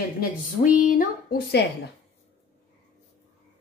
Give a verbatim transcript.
البنات زوينه وسهله.